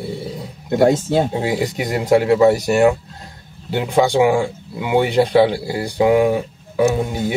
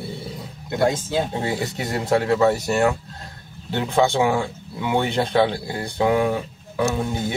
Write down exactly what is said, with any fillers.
Peuple haïtien. Oui, excusez-moi, ça les peuples haïtiens. De toute façon, Moïse Jean-Charles sont en lié.